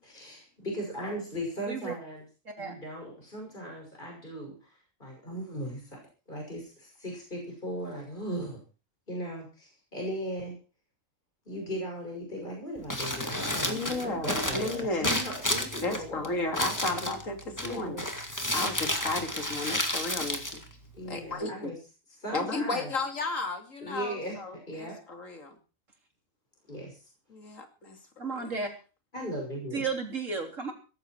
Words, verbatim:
Because honestly, We were sometimes you there. don't. Sometimes I do. Like, oh, it's like like it's six fifty four. Like, oh, you know. And then you get on and you think like, what have I been doing? Yeah, yes. That's for real. I thought about that this morning. I was excited this morning. That's for real, Nikki. Like, Yeah, I mean, and we waiting on y'all, you know. Yeah, So yeah. That's for real. Yes. Yeah, that's for Come on, real. Dad. I love it. Seal the deal. Come on.